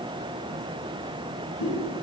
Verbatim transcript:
(no speech)